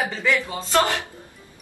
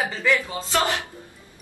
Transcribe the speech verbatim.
بالبيت صح؟